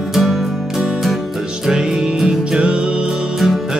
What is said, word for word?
A stranger